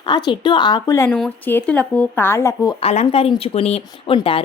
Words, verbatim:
ఆ చెట్టు ఆకులను చేతులకు కాళ్లకు అలంకరించుకుని ఉంటారు.